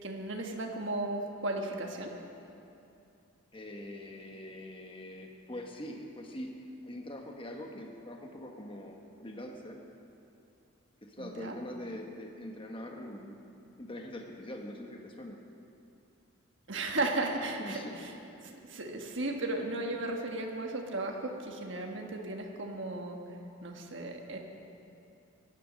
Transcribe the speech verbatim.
que no necesitan como cualificación. Eh, pues sí, pues sí. Hay un trabajo que hago, que trabajo un poco como freelancer, que trata de, de, de entrenar inteligencia artificial, no sé si te suena. Sí, pero no, yo me refería como a esos trabajos que generalmente tienes como, no sé, eh,